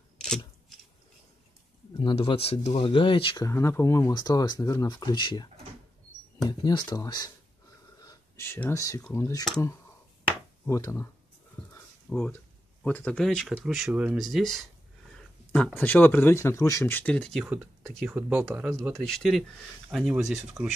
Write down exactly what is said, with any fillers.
Тут на двадцать два гаечка. Она, по-моему, осталась, наверное, в ключе. Нет, не осталась. Сейчас, секундочку. Вот она. Вот. Вот эта гаечка. Откручиваем здесь. А, сначала предварительно откручиваем четыре таких вот, таких вот болта. Раз, два, три, четыре. Они вот здесь вот вкручиваются.